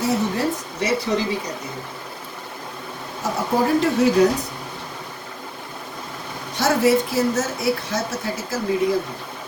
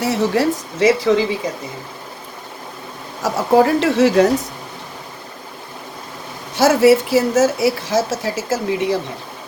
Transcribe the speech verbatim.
ह्यूगन्स wave theory भी कहते हैं। अब अकॉर्डिंग टू ह्यूगन्स हर वेव के अंदर एक हाइपोथेटिकल मीडियम है।